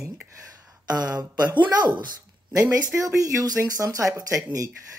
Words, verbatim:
Uh, but who knows? They may still be using some type of technique